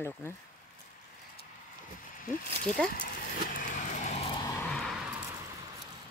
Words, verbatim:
Lục nữa. Ừ, chị ta.